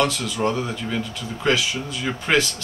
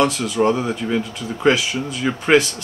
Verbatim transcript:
answers rather that you've entered to the questions, you press